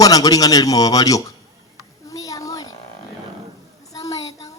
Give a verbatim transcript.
Bwana ngolingana elimo babalioka.